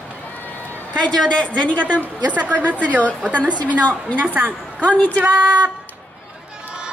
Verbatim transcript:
会場で銭形よさこい祭りをお楽しみの皆さん、こんにちは。